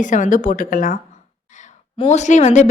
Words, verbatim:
ரைஸை வந்து போட்டுக்கலாம். மோஸ்ட்லி வந்து